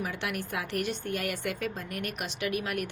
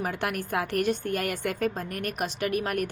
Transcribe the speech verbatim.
મળતાની સાથે જ સીઆઈએસએફે બંનેને કસ્ટડીમાં લીધા